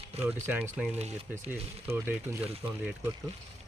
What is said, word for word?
Road sanction అయిందని చెప్పేసి road వేయటం జరుగుతుంది ఎయిర్పోర్టు.